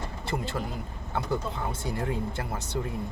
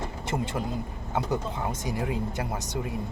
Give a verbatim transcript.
ชุมชนอำเภอขวาวศรีนครินทร์จังหวัดสุรินทร์